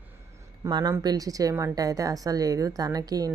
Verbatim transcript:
మనం పిలిచి చేయమంటే అయితే అస్సలు లేదు. తనకి